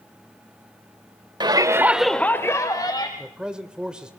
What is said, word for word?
The present force is